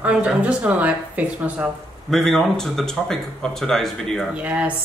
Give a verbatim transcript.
I'm, I'm just gonna like fix myself. Moving on to the topic of today's video. Yes.